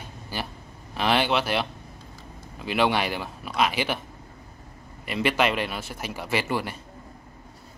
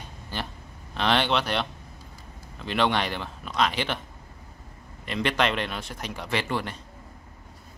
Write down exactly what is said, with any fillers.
nhá. Đấy, các bác thấy không? Vì lâu ngày rồi mà nó ải hết rồi. Em viết tay vào đây nó sẽ thành cả vệt luôn này.